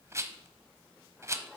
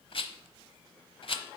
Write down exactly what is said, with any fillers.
(no speech)